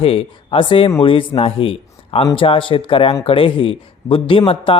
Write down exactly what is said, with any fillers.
आहे असे मुळीच नाही. आमच्या शेतकऱ्यांकडेही बुद्धिमत्ता